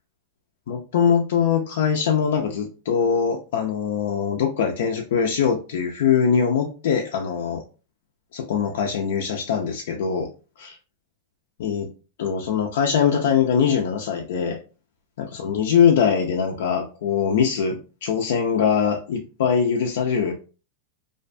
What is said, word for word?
もともと会社もなんかずっと、あの、どっかで転職しようっていう風に思って、あの、そこの会社に入社したんですけど、えーっと、その会社辞めたタイミングがにじゅうななさいで、なんかそのにじゅう代でなんかこうミス、挑戦がいっぱい許される